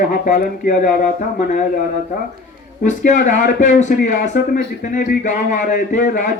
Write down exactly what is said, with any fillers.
यहाँ पालन किया जा रहा था, मनाया जा रहा था। उसके आधार पे उस रियासत में जितने भी गांव आ रहे थे, राज्य